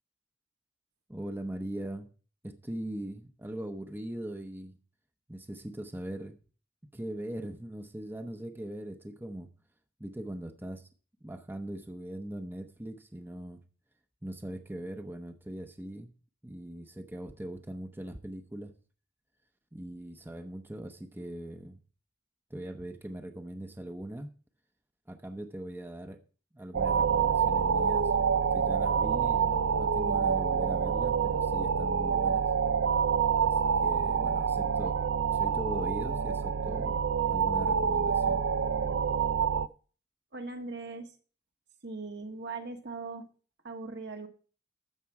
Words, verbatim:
Hola María, estoy algo aburrido y necesito saber qué ver. No sé, ya no sé qué ver. Estoy como, viste, cuando estás bajando y subiendo en Netflix y no, no sabes qué ver. Bueno, estoy así y sé que a vos te gustan mucho las películas y sabes mucho, así que te voy a pedir que me recomiendes alguna. A cambio te voy a dar algunas recomendaciones mías que ya las vi y no, no tengo ganas de volver a verlas, pero sí están muy buenas. Así que bueno, acepto, soy todo oídos y acepto alguna recomendación. Hola Andrés, sí, igual he estado aburrido